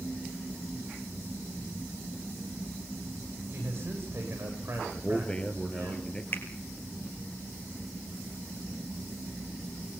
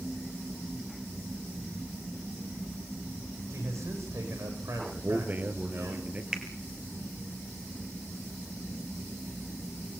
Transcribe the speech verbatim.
He has since taken up private practice. Whole band, we're now in Nick.